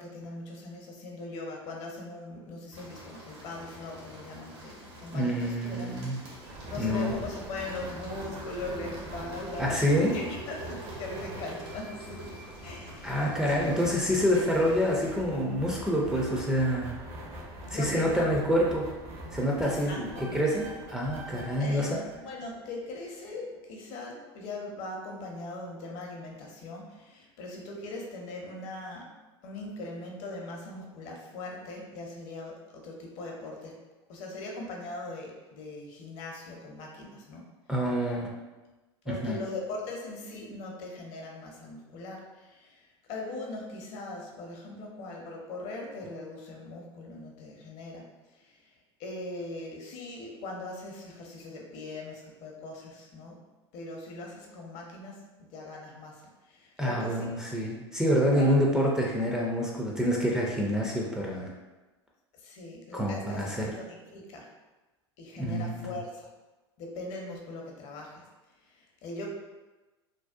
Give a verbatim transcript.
Tiene muchos años haciendo yoga. Cuando hacen un, no sé si un pad, no, no, no, no sé cómo se ponen los músculos, la espalda. ¿Ah, sí? Ah, caray, entonces sí se desarrolla así como músculo, pues, o sea, sí se nota en el cuerpo, se nota así que crece. Ah, caray, no sé. Bueno, que crece quizás ya va acompañado de un tema de alimentación, pero si tú quieres tener una, un incremento de masa muscular fuerte, ya sería otro tipo de deporte. O sea, sería acompañado de, de gimnasio con máquinas, ¿no? Uh, Porque uh-huh. los deportes en sí no te generan masa muscular. Algunos quizás, por ejemplo, ¿cuál? Por correr te reduce el músculo, no te genera. Eh, sí, cuando haces ejercicios de piernas, ese tipo de cosas, ¿no? Pero si lo haces con máquinas, ya ganas masa. Ah, bueno, sí. Sí, ¿verdad? Ningún deporte genera músculo. Tienes que ir al gimnasio para, sí, como para hacer. Y genera mm. fuerza. Depende del músculo que trabajes. Eh, yo